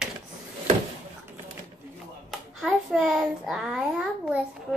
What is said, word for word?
Hi friends, I have Whisper.